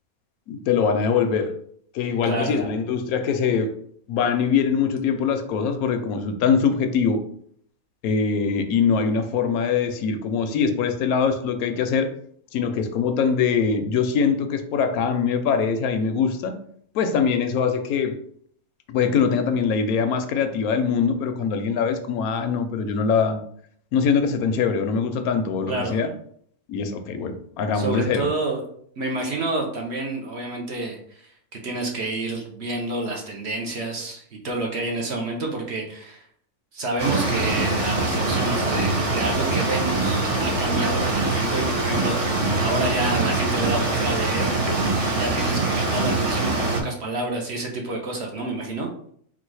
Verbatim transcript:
te lo van a devolver. Que igual, pues sí, es una Claro, industria que se van y vienen mucho tiempo las cosas, porque como es tan subjetivo eh, y no hay una forma de decir como, sí, es por este lado, esto es lo que hay que hacer, sino que es como tan de, yo siento que es por acá, a mí me parece, a mí me gusta, pues también eso hace que puede que uno tenga también la idea más creativa del mundo, pero cuando alguien la ve es como, ah, no, pero yo no la, no siento que sea tan chévere, o no me gusta tanto, o lo que claro. sea, y es, ok, bueno, hagamos de Sobre cero. todo, me imagino también, obviamente, que tienes que ir viendo las tendencias y todo lo que hay en ese momento, porque sabemos que las restricciones de, de algo que vemos ha cambiado con el tiempo y, por ejemplo, ahora ya a la gente le da flojera leer y ya tienes que captar la atención con pocas palabras y ese tipo de cosas, ¿no? Me imagino.